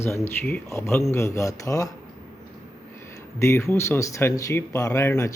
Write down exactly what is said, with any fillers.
महाराजांची अभंगगाथा देहू संस्थांची पारायणाची